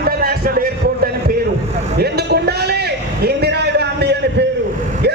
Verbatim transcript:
International airport అని పేరు ఎందుకు ఉండాలి? ఇందిరా గాంధీ అని పేరు